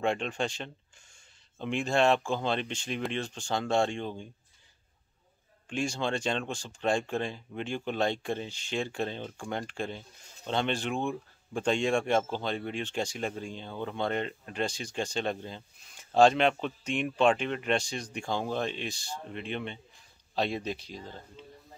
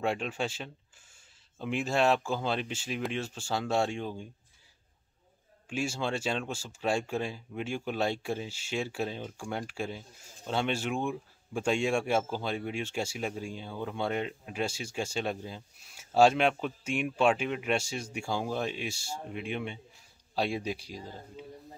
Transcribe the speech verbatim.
Bridal fashion. उम्मीद है आपको हमारी पिछली वीडियोस पसंद आ रही होगी। प्लीज़ हमारे चैनल को सब्सक्राइब करें, वीडियो को लाइक करें, शेयर करें और कमेंट करें, और हमें ज़रूर बताइएगा कि आपको हमारी वीडियोस कैसी लग रही हैं और हमारे ड्रेसेस कैसे लग रहे हैं। आज मैं आपको तीन पार्टी वेयर ड्रेसेस दिखाऊंगा इस वीडियो में। आइए देखिए ज़रा वीडियो।